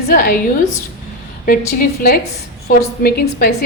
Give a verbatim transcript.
I used red chili flakes for making spicy